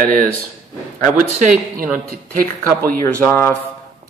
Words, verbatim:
That is, I would say, you know, to take a couple years off,